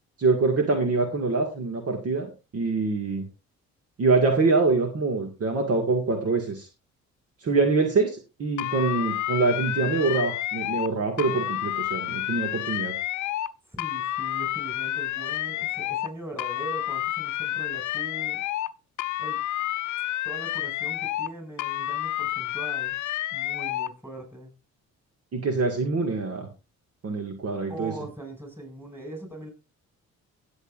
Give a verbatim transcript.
Yo recuerdo que también iba con Olaf en una partida y iba ya feriado, iba como, le había matado como cuatro veces. Subí a nivel seis y con, con la definitiva me borraba, me, me borraba pero por completo, o sea, no tenía oportunidad. Sí, sí, definitivamente el buen, ese, ese año verdadero, cuando estás en el centro de la Q, el, toda la curación que tiene, el daño porcentual, muy, muy fuerte. Y que se hace inmune a- con el cuadradito ese. Oh, también se hace inmune. Y eso también